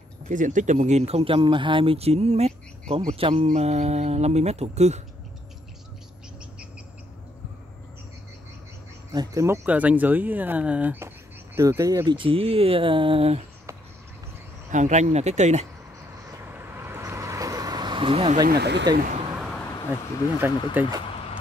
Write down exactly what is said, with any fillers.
Cái diện tích là một nghìn không trăm hai mươi chín mét, có một trăm năm mươi mét thổ cư. Đây, cái mốc ranh giới từ cái vị trí hàng ranh là cái cây này. Vị trí hàng ranh là tại cái cây này. Đây, vị trí hàng ranh là cái cây này.